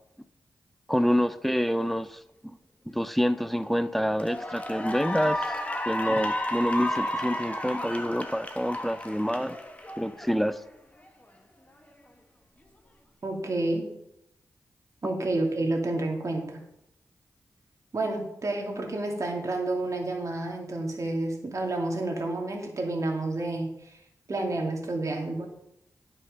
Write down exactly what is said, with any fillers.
con unos que unos doscientos cincuenta extra que vengas, pues no, unos mil setecientos cincuenta digo yo para compras y demás, creo que sí las... Ok, ok, ok, lo tendré en cuenta. Bueno, te dejo porque me está entrando una llamada, entonces hablamos en otro momento y terminamos de planear nuestros viajes. Bueno.